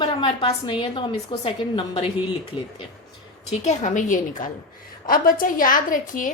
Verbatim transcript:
पर हमारे पास नहीं है तो हम इसको सेकंड नंबर ही लिख लेते हैं। ठीक है, हमें ये निकालना। अब बच्चा याद रखिए